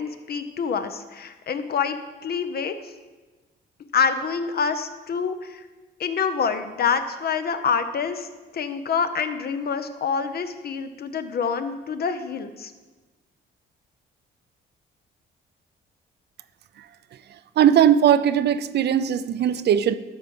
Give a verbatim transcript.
speak to us in quietly way, arguing us to inner world. That's why the artist, thinker, and dreamers always feel to the drawn to the hills. Another unforgettable experience is the hill station.